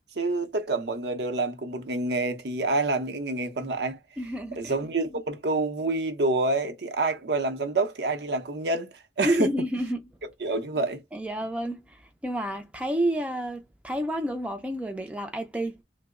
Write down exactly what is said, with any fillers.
chứ tất cả mọi người đều làm cùng một ngành nghề thì ai làm những cái ngành nghề còn lại. Giống như có một câu vui đùa ấy, thì ai cũng đòi làm giám đốc thì ai đi làm công nhân, kiểu, kiểu như vậy. Dạ vâng, nhưng mà thấy, ơ, thấy quá ngưỡng mộ mấy người bị làm i tê.